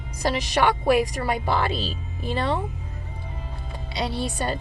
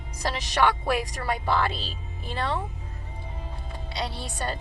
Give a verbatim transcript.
sent a shockwave through my body, you know? And he said,